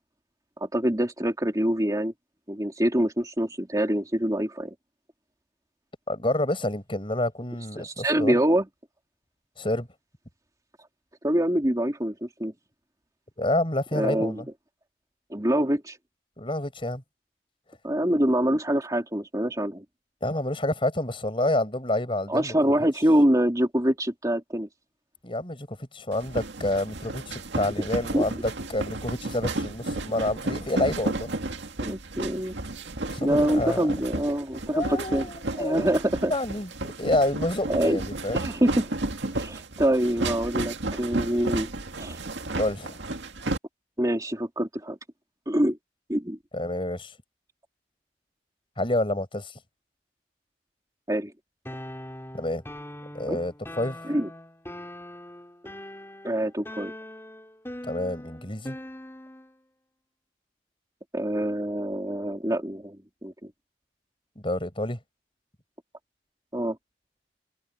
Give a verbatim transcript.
أعتقد ده سترايكر اليوفي يعني، وجنسيته مش نص نص، بيتهيألي جنسيته ضعيفة يعني. جرب اسأل يمكن ان انا اكون بس اتلفت سيربي غلط. هو. سرب. طب يا عم دي ضعيفة مش نص نص. يا عم لا، فيها لعيبة والله. آه بلاوفيتش. فلاوفيتش يا عم. آه يا عم دول ما عملوش حاجة في حياتهم، ما سمعناش عنهم. يا عم ما عملوش حاجة في حياتهم، بس والله عندهم لعيبة، عندهم أشهر واحد متروفيتش. فيهم جوكوفيتش بتاع التنس. يا عم جوكوفيتش، وعندك آه، متروفيتش بتاع اليابان، وعندك آه، ميليكوفيتش ثابت في نص الملعب، في في لعيبة والله. بس بس ده انا آه، منتخب اه منتخب فاكسان. يعني يعني بزق يعني، فاهم. طيب أقول لك مين. قول. ماشي فكرت في حاجة. تمام يا باشا. حالي ولا معتزل؟ حالي. تمام. آه، توب فايف. آه توب فايف. تمام. انجليزي. آه لا ممكن. دوري ايطالي. اه